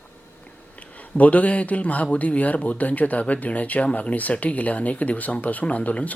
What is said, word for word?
बोधगया येथील महाबोधी विहार बौद्धांच्या ताब्यात देण्याच्या मागणीसाठी गेल्या अनेक दिवसांपासून आंदोलन